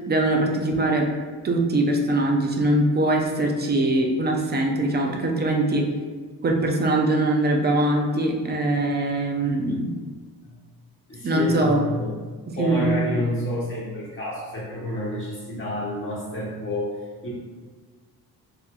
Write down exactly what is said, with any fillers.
devono partecipare tutti i personaggi, cioè non può esserci un assente, diciamo, perché altrimenti quel personaggio non andrebbe avanti. Ehm, Sì, non so, esatto. sì, O magari non so se in quel caso, se è proprio una necessità, il master può